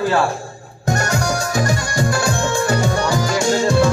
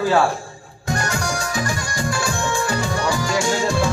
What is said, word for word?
यार